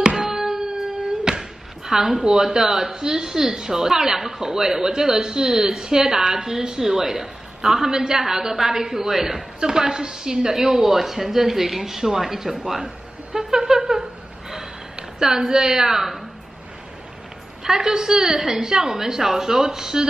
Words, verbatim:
韩国的芝士球，它有两个口味的，我这个是切达芝士味的，然后他们家还有个 barbecue 味的，这罐是新的，因为我前阵子已经吃完一整罐了。长这样，它就是很像我们小时候吃的